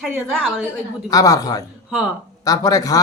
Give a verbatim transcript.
ছাড়িয়ে যায় আবার ওই বুদ্ধি আবার হয় হ্যাঁ তারপরে ঘা